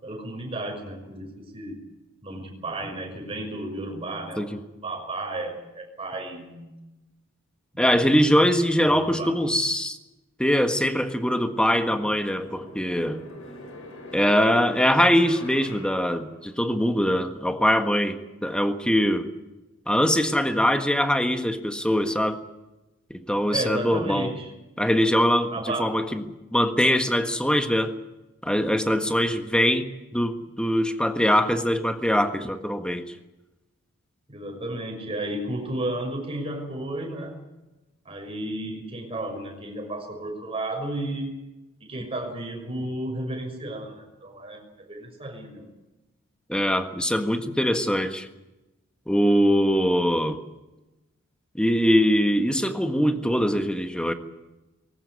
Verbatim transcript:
pela comunidade, né? Por isso esse nome de pai, né? Que vem do Yorubá, né? Aqui. Babá é, é pai. É, as religiões em geral costumam ter sempre a figura do pai e da mãe, né? Porque é, é a raiz mesmo da, de todo mundo, né? É o pai e a mãe. É o que... A ancestralidade é a raiz das pessoas, sabe? Então isso é, é normal. A religião, ela, de forma que mantém as tradições, né? As, as tradições vêm do, dos patriarcas e das matriarcas, naturalmente. Exatamente. E aí cultuando quem já foi, né? Aí quem tá, né? Quem já passou por outro lado e, e quem tá vivo reverenciando, né? Então é, é bem nessa linha. É, isso é muito interessante. O... E, e isso é comum em todas as religiões.